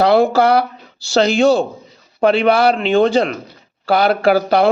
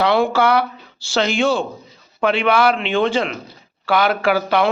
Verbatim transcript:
कार्यकर्ताओं का सहयोग, परिवार नियोजन, कार्यकर्ताओं